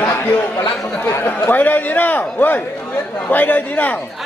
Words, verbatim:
Quay đây tí nào, ui, quay đây tí nào.